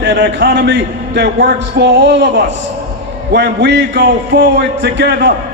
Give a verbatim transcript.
an economy that works for all of us. When we go forward together,